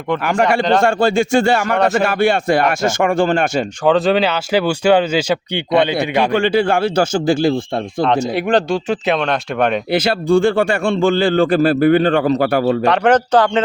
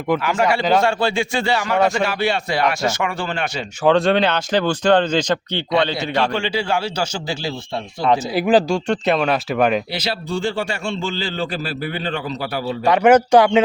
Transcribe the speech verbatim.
আমরা খালি প্রচার করে দিচ্ছি যে আমার কাছে গাভী আছে, আসে সরজমিনে আসেন। সরজমিনে আসলে বুঝতে পারবে যে এসব কি কোয়ালিটির গাভী, কি কোয়ালিটির গাভী দর্শক দেখলেই বুঝতে পারবে। আচ্ছা, এগুলা দুধ টুধ কেমন আসতে পারে? এসব দুধের কথা এখন বললে লোকে বিভিন্ন রকম কথা বলবে। তারপরে তো আপনি